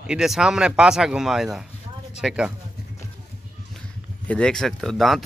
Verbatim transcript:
इधर सामने पासा घुमाएगा छेका, ये देख सकते हो दांत